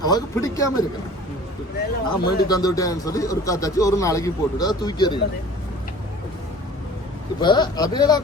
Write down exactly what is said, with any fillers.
அவருக்கு பிடிக்காம இருக்கு. நான் வேண்டி தந்து விட்டேன்னு சொல்லி ஒரு காத்தாச்சு ஒரு நாளைக்கு போட்டுட்டு தூக்கி எறியும். இப்ப அபிநயா